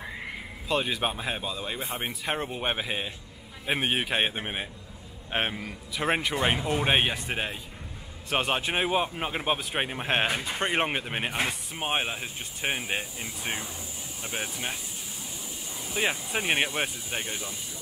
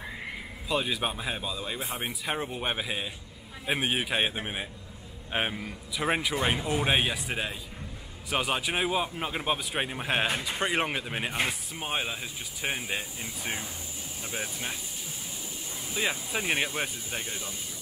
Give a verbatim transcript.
Apologies about my hair, by the way. We're having terrible weather here in the U K at the minute. Um, torrential rain all day yesterday. So I was like, do you know what? I'm not going to bother straightening my hair. And it's pretty long at the minute, and the smiler has just turned it into a bird's nest. So yeah, it's only going to get worse as the day goes on.